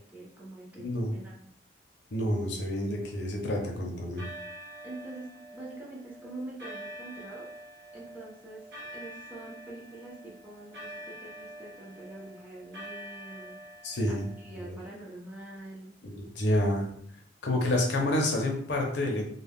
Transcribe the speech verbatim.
No, no, no sé bien de qué se trata, contame. Entonces, básicamente es como metraje encontrado. Entonces, eh, son películas tipo, no sé si te has visto de pronto La Bruja de Blair, Sí, Actividad Paranormal. ya. Como que las cámaras hacen parte del